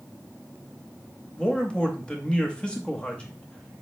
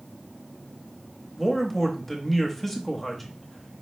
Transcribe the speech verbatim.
More important than mere physical hygiene